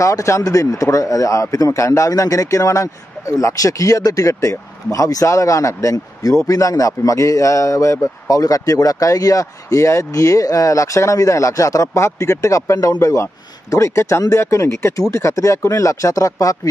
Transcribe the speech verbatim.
ලංකාවට ඡන්ද දෙන්නේ. එතකොට අපිටම කැනඩාවේ ඉඳන් කෙනෙක් එනවා නම් ලක්ෂ කීයක්ද ටිකට් එක? මහා විශාල ගාණක්. දැන් යුරෝපයේ ඉඳන් අපි මගේ පවුලේ කට්ටිය ගොඩක් අය ගියා. ඒ අයත් ගියේ ලක්ෂ ගණන් විතර. ලක්ෂ හතරක් පහක් ටිකට් එක අප් ඇන්ඩ් ඩවුන් බැලුවා. එතකොට එක ඡන්දයක් වෙනුවෙන් එක චූටි කතරයක් වෙනුවෙන් ලක්ෂ හතරක් පහක්